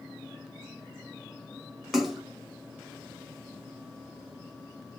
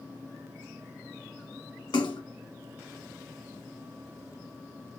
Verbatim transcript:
(no speech)